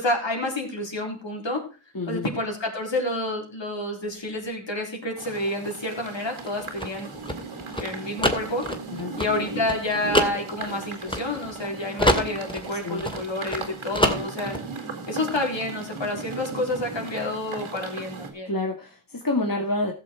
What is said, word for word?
O sea, hay más inclusión, punto. Uh-huh. O sea, tipo, a los catorce los, los desfiles de Victoria's Secret se veían de cierta manera, todas tenían el mismo cuerpo, uh-huh. y ahorita ya hay como más inclusión, o sea, ya hay más variedad de cuerpos, sí. de colores, de todo, o sea, eso está bien, o sea, para ciertas cosas ha cambiado para bien también. Claro, es como un arma